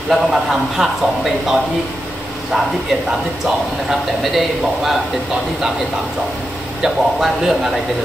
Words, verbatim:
แล้วก็มาทำภาคสองเป็นตอนที่สามสิบเอ็ด สามสิบสองนะครับแต่ไม่ได้บอกว่าเป็นตอนที่สามสิบเอ็ด สามสิบสองจะบอกว่าเรื่องอะไรไปเลย